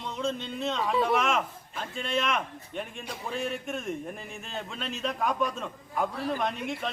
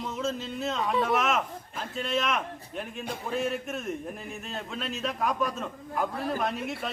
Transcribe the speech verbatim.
கூட நின்று ஆண்டவா அஞ்சனையா எனக்கு இந்த குறை இருக்கிறது என்ன நீ எப்படின்னா நீ தான் காப்பாற்றணும் அப்படின்னு வணங்கி